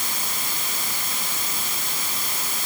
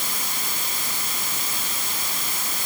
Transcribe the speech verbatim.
(no speech)